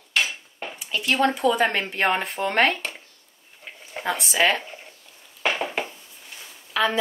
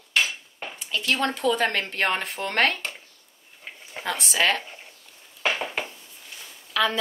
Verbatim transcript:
If you want to pour them in Biana for me, that's it. And then